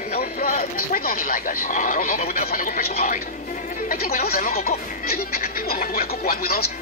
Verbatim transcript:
No drugs. Why don't he like us? Uh, I don't know, but we better find a good place to hide. I think we know the local cook. We'll cook one with us.